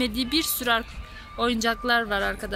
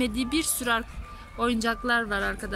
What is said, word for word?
Bir sürü oyuncaklar var arkadaşlar.